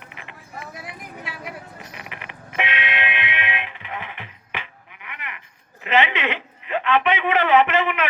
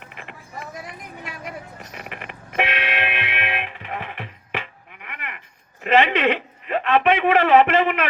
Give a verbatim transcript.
రండి, అబ్బాయి కూడా లోపలే ఉన్నాడు.